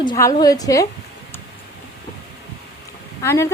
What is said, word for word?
ঝাল হয়েছে। আয়নের